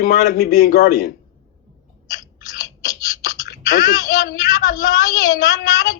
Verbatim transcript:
mind of me being guardian? I am not a lawyer and I'm not a